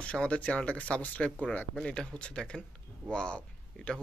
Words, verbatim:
আমাদের চ্যানেলটাকে সাবস্ক্রাইব করে রাখবেন। এটা হচ্ছে দেখেন, ওয়াও, এটা